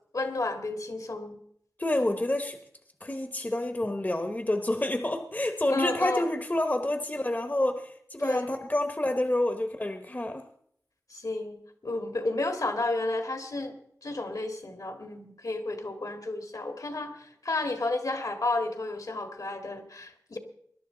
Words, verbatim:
温暖跟轻松。对，我觉得是可以起到一种疗愈的作用。总之，它就嗯嗯，是出了好多季了，然后基本上它对，刚出来的时候我就开始看。行，我没我没有想到原来它是这种类型的，嗯，可以回头关注一下。我看它看它里头那些海报里头有些好可爱的